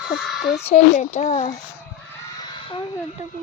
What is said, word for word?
ছোট্ট ছেলেটা।